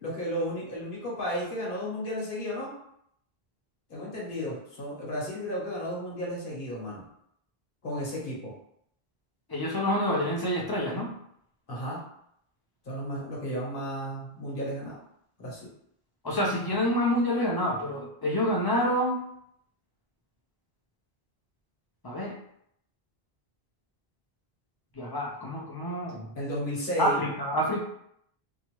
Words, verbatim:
Los que, lo uni- el único país que ganó dos mundiales seguidos, ¿no? Tengo entendido. Son, Brasil creo que ganó dos mundiales seguidos, mano. Con ese equipo. Ellos son los únicos que tienen seis estrellas, ¿no? Ajá. Son los, más- los que llevan más mundiales ganados. Brasil. O sea, si tienen más mundiales ganados, pero ellos ganaron. A ver, ya va, ¿cómo, cómo? El dos mil seis. África, África.